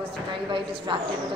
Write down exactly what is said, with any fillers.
Are you very distracted with